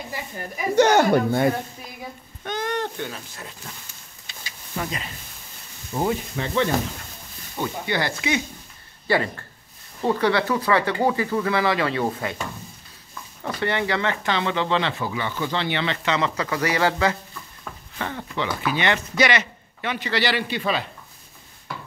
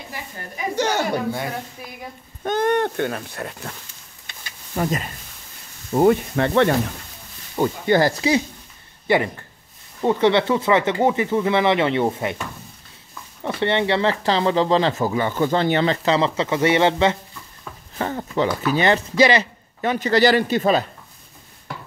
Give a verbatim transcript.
Neked? Ez nem szeret téged. Hát ő nem szeretne. Na gyere. Úgy, meg vagy anya? Úgy, jöhetsz ki. Gyerünk. Útközben tudsz rajta gúrtit húzni, mert nagyon jó fej. Az, hogy engem megtámad, abban ne foglalkozz. Annyian megtámadtak az életbe. Hát valaki nyert. Gyere! Jancsika, gyerünk kifele!